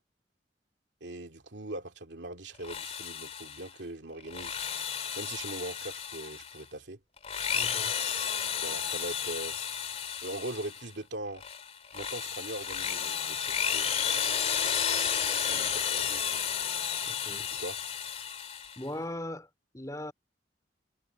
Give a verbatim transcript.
Et du coup, à partir de mardi, je serai disponible. Donc, il faut bien que je m'organise. Même si chez mon grand frère, je pourrais, je pourrais taffer. Ok. Voilà, ça va être. euh, En gros, j'aurai plus de temps. Mon temps sera mieux organisé. Donc, je vais chercher un endroit pour organiser ça. Ok. Et c'est quoi? Moi, là,